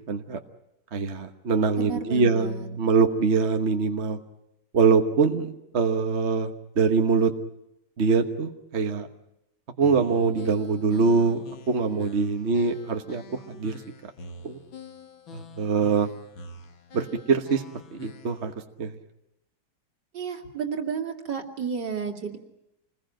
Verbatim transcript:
Kan, Kak, kayak nenangin Benar dia, banget. meluk dia minimal, walaupun, eee, dari mulut dia tuh kayak, "Aku nggak mau diganggu dulu, aku nggak mau di ini," harusnya aku hadir sih, Kak, aku, eee, berpikir sih seperti itu harusnya ya. Iya, bener banget, Kak. Iya, jadi